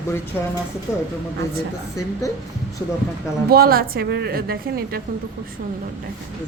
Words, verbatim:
বড়ি ছয়ান আছে তো এটার মধ্যে যেটা সেমটাই শুধু আপনার কালার বল আছে। এবার দেখেন এটা কিন্তু খুব সুন্দর দেখেন।